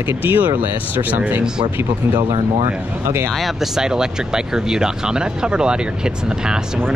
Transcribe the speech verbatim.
like a dealer list or there something is. Where people can go learn more? Yeah. Okay, I have the site electric bike review dot com, and I've covered a lot of your kits in the past, and we're